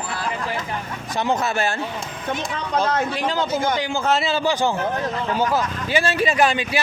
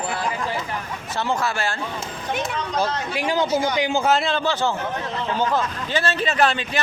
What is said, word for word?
Sa mukha ba yan? Sa mukha pala. Tingnan mo, pumuti yung mukha niya, boss. Oh. Pumuka. Yan ang ginagamit niya.